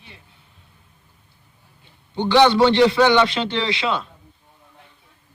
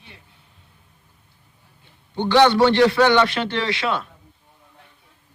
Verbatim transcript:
Pour grâce bon Dieu fait la chanter un chant.